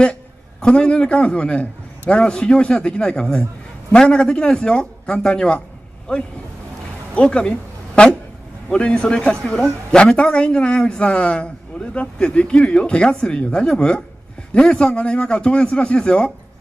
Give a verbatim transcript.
でこの犬のカンフーをね、だから修行しないとできないからね、なかなかできないですよ、簡単には。おい、狼、はい、俺にそれ貸してごらん。やめた方がいいんじゃない、おじさん。俺だってできるよ。怪我するよ、大丈夫？レイさんがね、今から当選するらしいですよ。